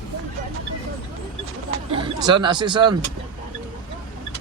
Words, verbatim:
Son, asi son.